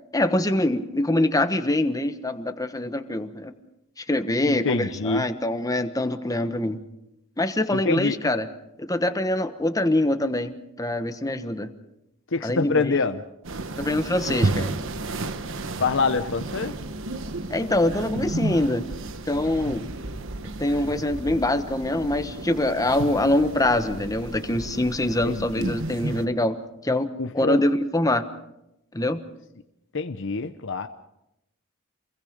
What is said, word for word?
É, eu consigo me, me comunicar, viver em inglês, dá, dá pra fazer tranquilo. Né? Escrever, conversar, Entendi. então não é tanto problema pra mim. Mas se você falou inglês, Entendi. cara, eu tô até aprendendo outra língua também, pra ver se me ajuda. O que, que você Além tá de inglês, aprendendo? tô aprendendo francês, cara. Parlar le français? É, então, eu tô no comecinho ainda. Então, tenho um conhecimento bem básico mesmo, mas, tipo, é algo a longo prazo, entendeu? Daqui uns cinco, seis anos, talvez eu tenha um nível legal, que é o quando eu devo me formar, entendeu? Entendi, claro.